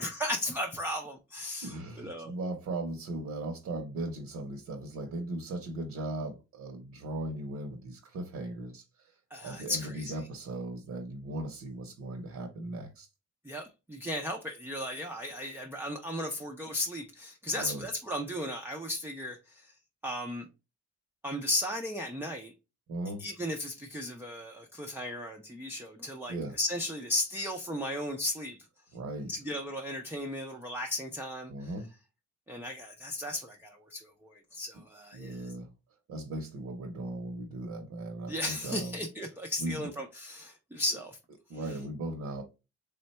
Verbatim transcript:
That's my problem. You know? That's my problem too, man. I'll start binging some of these stuff. It's like they do such a good job of drawing you in with these cliffhangers uh, at the end crazy. of these episodes that you want to see what's going to happen next. Yep, you can't help it. You're like, yeah, I, I, I'm, I'm gonna forego sleep because that's right. that's what I'm doing. I always figure, um, I'm deciding at night. Mm-hmm. Even if it's because of a, a cliffhanger on a T V show, to like yeah. essentially to steal from my own sleep, right? To get a little entertainment, a little relaxing time, mm-hmm. and I got that's that's what I got to work to avoid. So uh, yeah. yeah, that's basically what we're doing when we do that, man. I yeah, think, um, you're like stealing we, from yourself, right? We both now